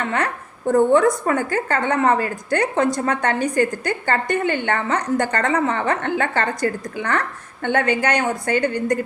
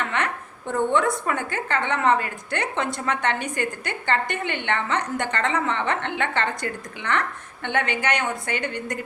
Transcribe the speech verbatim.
நம்ம ஒரு ஒரு ஸ்பூனுக்கு கடலை மாவு எடுத்துகிட்டு கொஞ்சமாக தண்ணி சேர்த்துட்டு கட்டிகள் இல்லாமல் இந்த கடலை மாவை நல்லா கரைச்சி எடுத்துக்கலாம். நல்லா வெங்காயம் ஒரு சைடு வெந்துக்கிட்டு